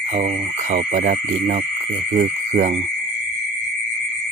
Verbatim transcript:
เอาเข้าประดับดินเนาะก็คือเครื่อง